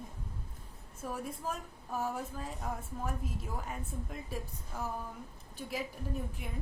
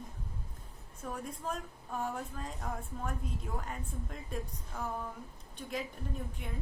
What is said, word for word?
So this was, uh, was my uh, small video and simple tips um, to get the nutrients